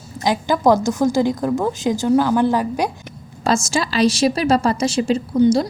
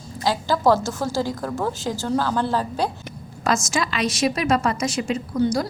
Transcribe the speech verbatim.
একটা পদ্ম ফুল তৈরি করব, সেজন্য আমার লাগবে পাঁচটা আই শেপের বা পাতা শেপের কুন্দন।